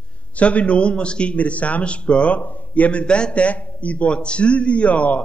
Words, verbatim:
Så vil nogen måske med det samme spørge, jamen hvad da i vores tidligere